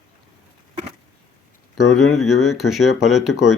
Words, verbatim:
Gördüğünüz gibi köşeye paleti koydum.